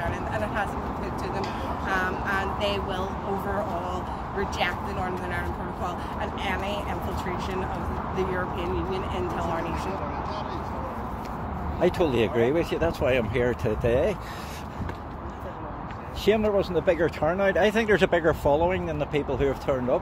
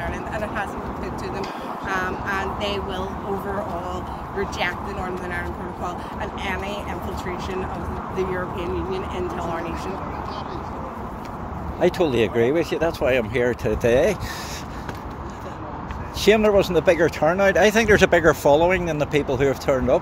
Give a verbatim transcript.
Ireland, and it hasn't been put to them, um, and they will overall reject the Northern Ireland Protocol and any infiltration of the European Union into our nation. I totally agree with you. That's why I'm here today. Shame there wasn't a bigger turnout. I think there's a bigger following than the people who have turned up.